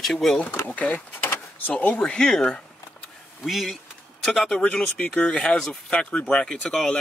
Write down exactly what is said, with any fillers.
It will, okay? So over here, we took out the original speaker. It has a factory bracket, took all that.